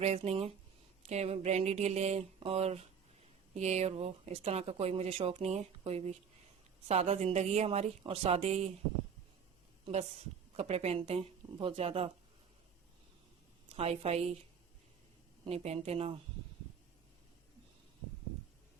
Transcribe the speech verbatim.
Craze नहीं है कि ब्रांडेड ही लें और ये और वो, इस तरह का कोई मुझे शौक नहीं है कोई भी। सादा ज़िंदगी है हमारी और सादे ही बस कपड़े पहनते हैं, बहुत ज़्यादा हाई फाई नहीं पहनते ना।